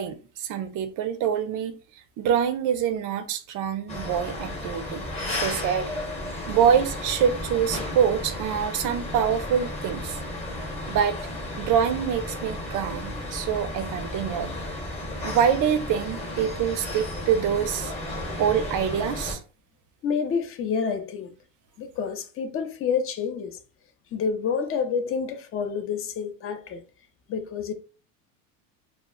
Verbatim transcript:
Some people told me drawing is a not strong boy activity. They said boys should choose sports or some powerful things. But drawing makes me calm, so I continued. Why do you think people stick to those old ideas? Maybe fear, I think, because people fear changes. They want everything to follow the same pattern because it